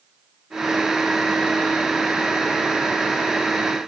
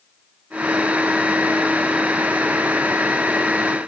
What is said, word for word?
(no speech)